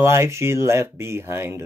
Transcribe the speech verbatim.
life she left behind.